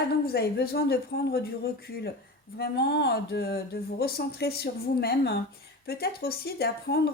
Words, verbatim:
Donc vous avez besoin de prendre du recul, vraiment de, de vous recentrer sur vous-même, peut-être aussi d'apprendre